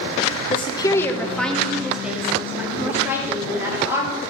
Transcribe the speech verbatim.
The superior refinement of his face was much more striking than that of Ogden.